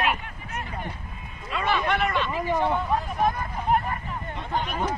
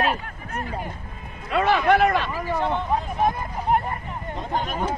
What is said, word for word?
लौड़ा लौड़ा